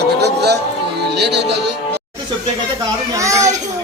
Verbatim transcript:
Late అవుతుంది చెప్తే కదా కాదు.